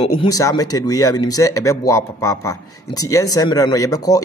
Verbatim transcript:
Uhu sa method we ya binim se ebeboa papa nti yense mre no yebekọ